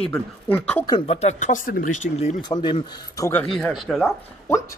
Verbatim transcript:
und gucken, was das kostet im richtigen Leben von dem Drogeriehersteller. Und